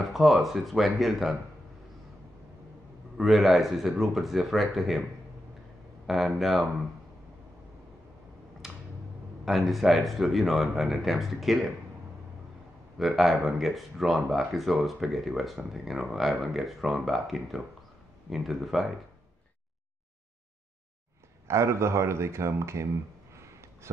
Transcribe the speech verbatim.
Of course, it's when Hilton realizes that Rupert is a threat to him, and um, and decides to, you know, and, and attempts to kill him, that Ivan gets drawn back. It's all spaghetti western thing, you know. Ivan gets drawn back into into the fight. Out of the Harder They Come came